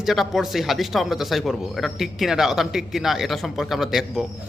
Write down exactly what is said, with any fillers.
যেটা পড়ছি হাদিসটা আমরা যাচাই করব, এটা ঠিক কিনা, এটা অথেন্টিক কিনা, এটা সম্পর্কে আমরা দেখব।